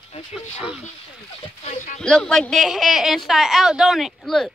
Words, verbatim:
Look like they hair inside out, don't it? Look.